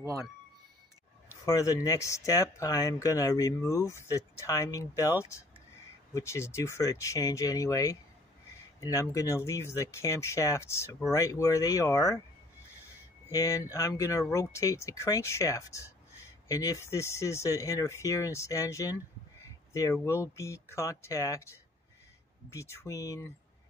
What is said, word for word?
one. For the next step, I'm going to remove the timing belt, which is due for a change anyway. And I'm going to leave the camshafts right where they are. And I'm going to rotate the crankshaft. And if this is an interference engine, there will be contact between